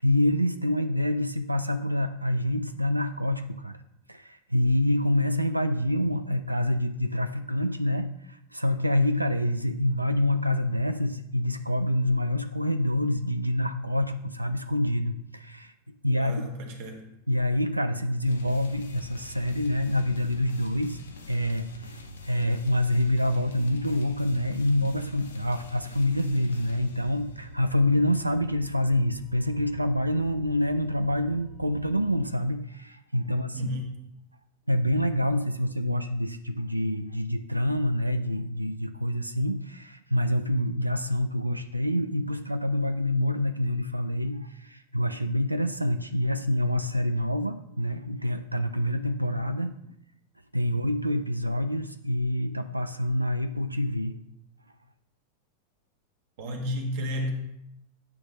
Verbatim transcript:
E eles têm uma ideia de se passar por agentes da narcótico, cara. E, e começa a invadir uma casa de, de traficante, né? Só que aí, cara, eles invadem uma casa dessas e descobrem um dos maiores corredores de, de narcótico, sabe? Escondido. E aí, ah, pode ser. E aí, cara, se desenvolve essa série, né? Na vida dos dois. É, é umas reviravoltas muito loucas, né? E envolve as, a, as famílias deles, né? Então, a família não sabe que eles fazem isso. Pensa que eles trabalham no, né, no trabalho como todo mundo, sabe? Então, assim, uhum. é bem legal. Não sei se você gosta desse tipo de, de, de trama, né? De, de, de coisa assim. Mas é um filme de ação que eu gostei. E por se tratar do Wagner Moura, né? Que nem eu me falei, eu achei bem interessante. E, assim, é uma série nova, né? Tem, tá na primeira temporada. Tem oito episódios e tá passando na Apple T V. Pode crer.